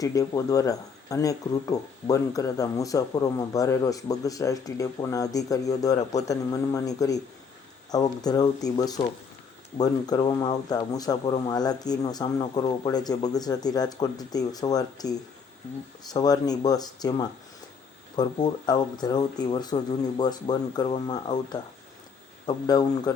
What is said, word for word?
ST depot દ્વારા અનેક રૂટો બંધ કરાતા મુસાફરોમાં ભારે રોષ. બગસરા એસટી ડેપોના અધિકારીઓ દ્વારા પોતાની મનમાની કરી આવક ધરાવતી બસો બંધ કરવામાં આવતા મુસાફરોમાં હાલાકીનો સામનો કરવો પડે છે. બગસરાથી રાજકોટ જતી સવારથી સવારની બસ જેમાં ભરપૂર આવક ધરાવતી વર્ષો જૂની બસ બંધ કરવામાં આવતા અપડાઉન